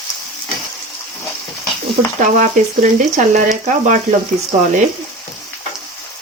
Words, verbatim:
ఇప్పుడు స్టవ్ ఆపేసుకునండి. చల్లారాక బాటిల్లోకి తీసుకోవాలి.